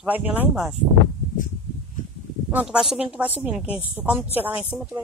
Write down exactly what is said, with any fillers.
Tu vai vir lá embaixo. Não, tu vai subindo, tu vai subindo. Que como tu chegar lá em cima, tu vai...